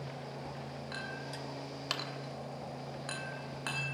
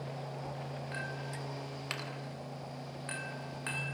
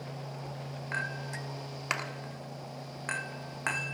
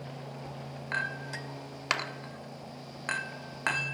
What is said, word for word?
(no speech)